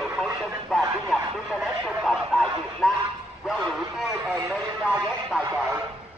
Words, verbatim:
khối tính và thu nhập Internet công cộng tại Việt Nam do Gửi Mail and Media Gas tài trợ.